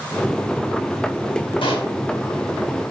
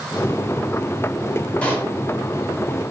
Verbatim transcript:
(no speech)